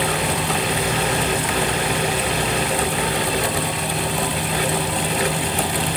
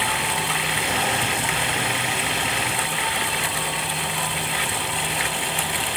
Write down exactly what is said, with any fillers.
(no speech)